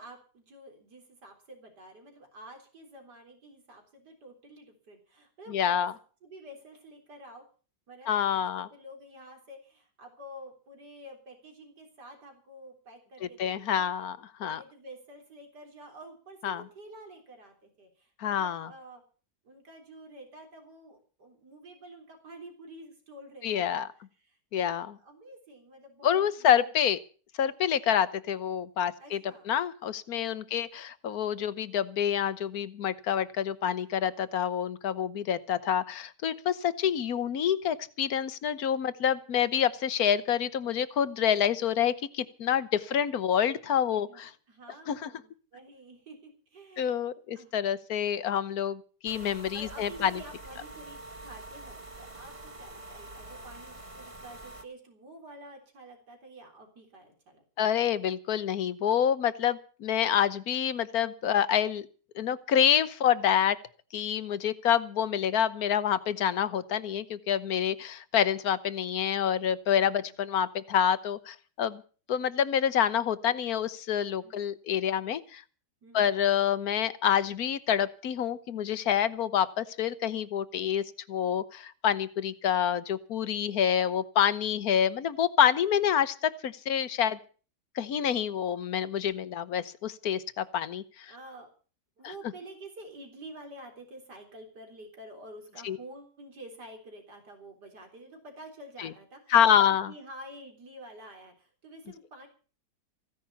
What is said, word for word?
आप जो जिस हिसाब से बता रहे हो, मतलब आज के ज़माने के हिसाब से तो टोटली डिफरेंट, मतलब वहाँ या से भी वेसल्स लेकर आओ, वरना तो आजकल हाँ, तो लोग यहाँ से आपको पूरे पैकेजिंग के साथ आपको पैक करके देते हैं। देते थे। हाँ, पहले हाँ, तो वेसल्स लेकर जाओ और ऊपर से वो हाँ, थैला लेकर आते थे। मतलब हाँ, अ, उनका जो रहता था वो मूवेबल, उनका पानी पूरी स्टोर रहता या था। या अमेजिंग, मतलब और वो बहुत ही। सर पे सर पे लेकर आते थे वो बास्केट अच्छा। अपना, उसमें उनके वो जो भी डब्बे या जो भी मटका वटका जो पानी का रहता था वो उनका वो भी रहता था। तो it was such a unique experience ना, जो मतलब मैं भी आपसे शेयर कर रही हूँ तो मुझे खुद रियलाइज हो रहा है कि कितना डिफरेंट वर्ल्ड था वो। हाँ, वही। तो इस तरह से हम लोग की और मेमोरीज हैं अभी पानी जैसे आप पूरी का। पानी पूरी खाते हो, तो आपको क्या लगता है, अ, वो पानी पूरी का जो टेस्ट वो वाला अच्छा लगता था या अभी का अच्छा लगता है? अरे बिल्कुल नहीं, वो मतलब मैं आज भी मतलब आई you know crave for that कि मुझे कब वो मिलेगा। अब मेरा वहां पे जाना होता नहीं है क्योंकि अब मेरे पेरेंट्स वहां पे नहीं है और मेरा बचपन वहां पे था, तो अब तो मतलब मेरा जाना होता नहीं है उस हुँ, लोकल एरिया में। हुँ, हुँ। पर अ, मैं आज भी तड़पती हूँ कि मुझे शायद वो वापस फिर कहीं वो टेस्ट, वो पानी पूरी का जो पूरी है, वो पानी है, मतलब वो पानी मैंने आज तक फिर से शायद कहीं नहीं वो मैं मुझे मिला वैस उस टेस्ट का पानी। अ, वो पहले कैसे इडली वाले आते थे साइकिल पर लेकर, और उसका जी, हॉर्न जैसा एक रहता था, वो बजाते थे तो पता चल जी। जाता था कि हाँ, कि हाँ, ये इडली वाला आया है। तो वैसे जी। पानी